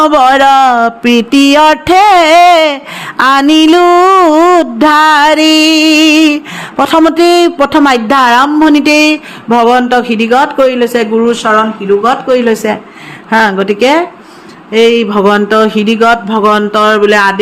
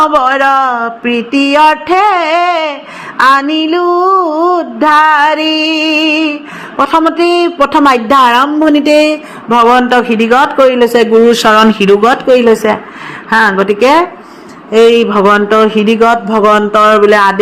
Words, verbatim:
বড় প্রীতি অৰ্থে আনিলো উদ্ধাৰী। প্ৰথমতেই প্ৰথম অধ্যায় আৰম্ভণিতেই ভগৱন্তক হৃদয়গত কৰি লৈছে, গুৰুৰ চৰণ হৃদয়গত কৰি লৈছে। হা, গতিকে এই ভগৱন্তৰ হৃদয়গত ভগৱন্তৰ বোলে